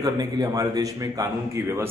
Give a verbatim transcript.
करने के लिए हमारे देश में कानून की व्यवस्था